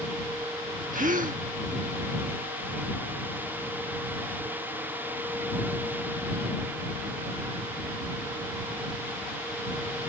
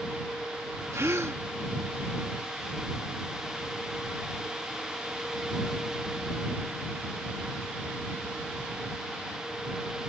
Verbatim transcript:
(no speech)